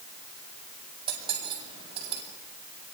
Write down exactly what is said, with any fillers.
(no speech)